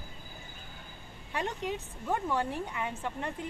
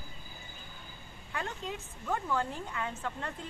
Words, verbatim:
Hello kids, good morning. I am Sapna Silva.